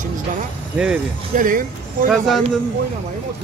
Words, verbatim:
Bana. Ne veriyor? Gelin, oynamayın, Kazandın. oynamayın.